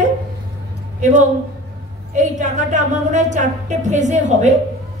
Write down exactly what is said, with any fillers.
এবং এই টাকাটা আমার মনে হয় চারটে ফেজে হবে।